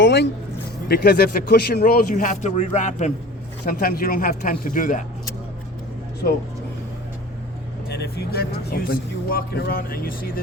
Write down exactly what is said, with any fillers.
rolling, because if the cushion rolls, you have to rewrap him. Sometimes you don't have time to do that. So, and if you get you, you're walking around and you see this.